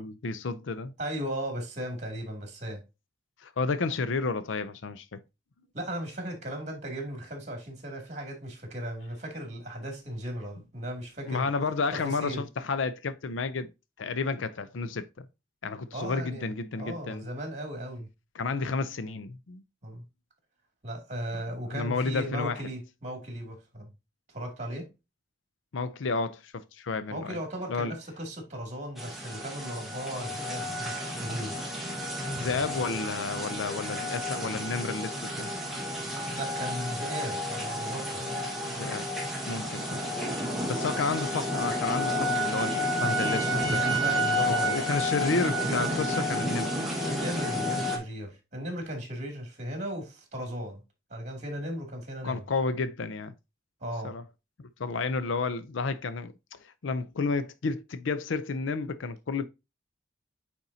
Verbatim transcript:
بيصد ده. ايوه اه بسام تقريبا، بسام. هو ده كان شرير ولا طيب؟ عشان مش فاكر. لا انا مش فاكر الكلام ده، انت جايبني من خمسة وعشرين سنه، في حاجات مش فاكرها، انا فاكر الاحداث ان جنرال، انا مش ما فاكر انا برضو اخر مره شفت تفاصيل. حلقه كابتن ماجد تقريبا كانت في ألفين وستة. يعني كنت اه صغير جدا يعني جدا اه جدا. زمان قوي قوي. كان عندي خمس سنين. لا آه انا وكان مواليد في ألفين وواحد. موكلي موكلي بس آه. اتفرجت عليه. موكلي اه شفت شويه منه، موكلي ايوه يعتبر كان اللي هو نفس قصة طرزان، بس اللي كان اللي رباه ذئاب. الذئاب ولا ولا ولا الاسد ولا النمر الاسود ده. لا كان ذئاب كان بيربطها. ذئاب. ممكن اه. بس هو كان عنده فخذ، كان عنده فخذ اللي هو الفهد الاسود ده. اللي كان الشرير بتاع القصه كان النمر. النمر اللي كان شرير، النمر كان شرير في هنا وفي طرزان، يعني كان فينا نمر وكان فينا كان نمر. قوي جدا يعني. اه الصراحه مطلعينه اللي هو الواحد كان لما كل ما تجيب تجيب سيره النمر كان كل